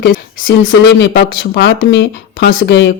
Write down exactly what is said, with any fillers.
के सिलसिले में पक्षपात में फंस गए।